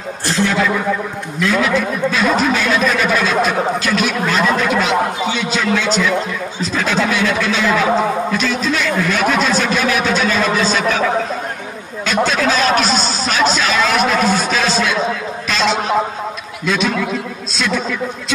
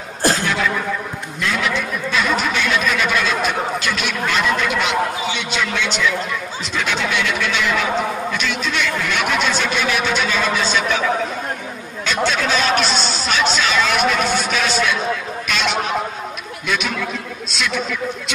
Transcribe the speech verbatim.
मेहनत बहुत ही मेहनत करना पड़ेगा, क्योंकि मालूम है कि ये जंग मैच है, इस पर काफी मेहनत करना होगा। लेकिन इतने लाखों जनसंख्या में तो जमा हुआ देख सकता, अब तक मैं किसी साइड से आवाज में किसी तरह से, लेकिन सिर्फ